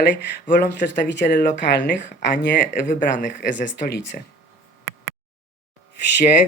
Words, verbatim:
dalej wolą przedstawiciele lokalnych, a nie wybranych ze stolicy. Wsie